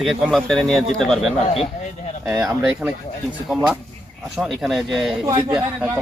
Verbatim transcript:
থেকে কমলা পেরে নিয়ে যেতে পারবেন আর কি। আমরা এখানে কিনছি কমলা। আসো এখানে যে